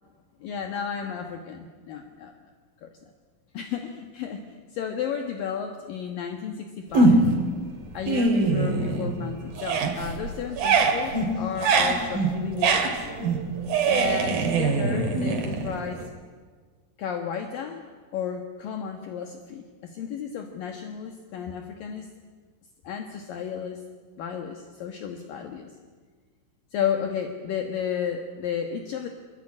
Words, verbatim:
Yeah, now I'm African. No, no, no, of course not. So they were developed in nineteen sixty-five, a year before, before planting. So uh, those seven principles are all from and together they comprise Kawaida, or common philosophy, a synthesis of nationalist, pan-Africanist, and socialist values, socialist values. So, okay, the, the, the, each of the,